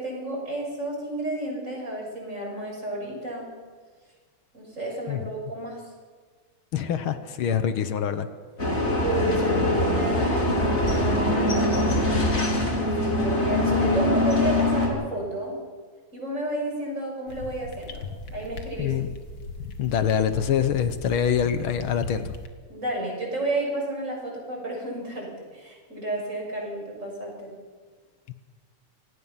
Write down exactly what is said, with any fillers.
tengo esos ingredientes, a ver si me armo eso ahorita. No sé, se me Mm. provocó más. Sí, es riquísimo, la verdad. Sí, voy a eso. Después me voy a pasar la foto y vos me vais diciendo cómo lo voy haciendo. Ahí me escribís. Mm, Dale, dale, entonces eh, estaré ahí al, ahí al atento. Dale, yo te voy a ir pasando las fotos para preguntarte. Gracias, Carlos, te pasaste.